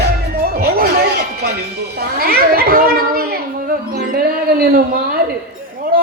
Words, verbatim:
ನಿಂದು ಗಂಡಳಾಗ ನೀನು ಮಾರಿ